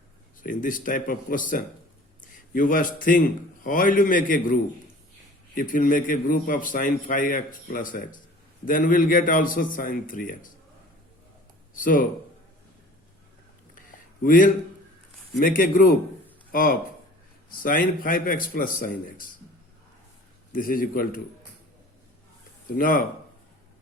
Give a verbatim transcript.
So in this type of question, you must think, how will you make a group? If you make a group of sine five x plus x, then we'll get also sine three x. So, we'll make a group of sine five x plus sine x. This is equal to. So now,